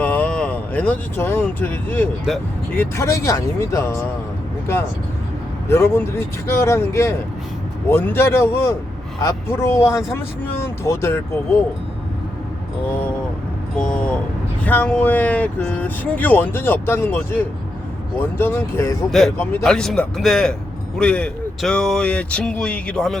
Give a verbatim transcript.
아, 에너지 전환 온철이지. 네. 이게 탈핵이 아닙니다. 그러니까 여러분들이 착각을 하는 게 원자력은 앞으로 한 삼십 년은 더 될 거고, 어, 뭐 향후에 그 신규 원전이 없다는 거지 원전은 계속 네, 될 겁니다. 알겠습니다. 근데 우리 저의 친구이기도 하면서